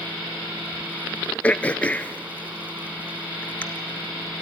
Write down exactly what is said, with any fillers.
(no speech)